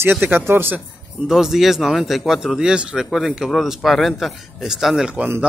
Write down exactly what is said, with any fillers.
siete uno cuatro, dos uno cero, nueve cuatro uno cero. Recuerden que Brodespa Renta está en el condado